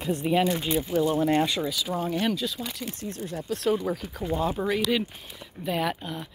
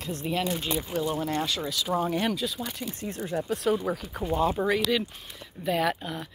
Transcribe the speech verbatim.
because the energy of Willow and Asher is strong. And just watching Caesar's episode where he corroborated that uh,